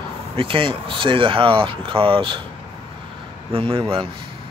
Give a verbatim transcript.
We can't save the house because we're moving.